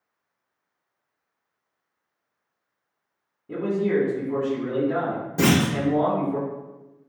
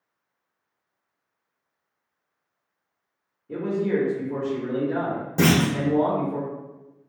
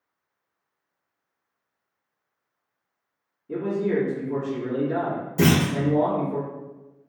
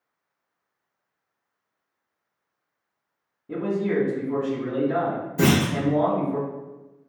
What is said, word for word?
It was years before she really died, and long before